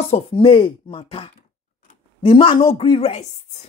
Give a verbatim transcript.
of May matter. The man no gree rest.